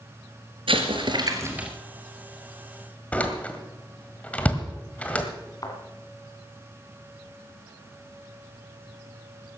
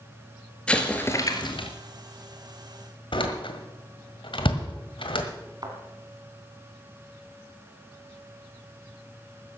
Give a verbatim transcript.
(no speech)